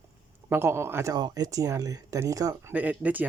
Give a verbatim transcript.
บางกอกอาจจะออก เอส จี อาร์ เลยแต่นี้ก็ได้ได้ จี